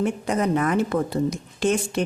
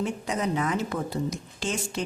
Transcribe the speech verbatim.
మెత్తగా నానిపోతుంది. టేస్ట్